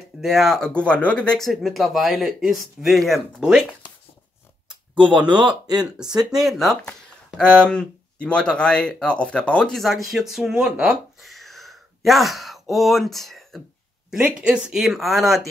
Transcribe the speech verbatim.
der Gouverneur gewechselt. Mittlerweile ist William Blick Gouverneur in Sydney. Ne? Ähm, die Meuterei äh, auf der Bounty, sage ich hierzu nur. Ne? Ja, und Blick ist eben einer, der